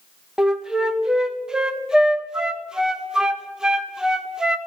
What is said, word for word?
(no speech)